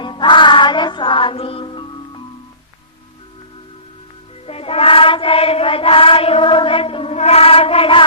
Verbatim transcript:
बालस्वामी सदा सर्वदा योग तुझा घडा